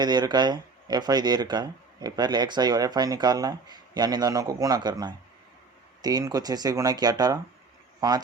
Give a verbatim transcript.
दे रखा है, F I दे रखा है, ये पहले एक्स आई और एफ आई निकालना है, यानी दोनों को गुणा करना है। तीन को छः से गुणा किया अठारह, पाँच